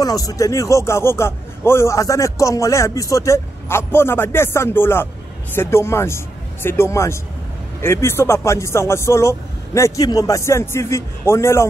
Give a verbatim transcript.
On soutenir Roga Roga, Oyo Azane Congolais à Bissoté, à Pona deux cents dollars. C'est dommage, c'est dommage. Et Bisso Bapandisa Solo, Neki Mombasien T V, on est là.